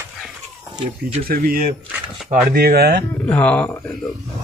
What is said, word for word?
ये पीछे से भी ये काट दिए गए हैं। हाँ।